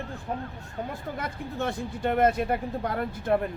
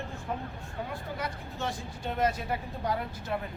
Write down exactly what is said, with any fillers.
সমস্ত গাছ কিন্তু দশ ইঞ্চি টবে আছে, এটা কিন্তু বারো ইঞ্চি টবে।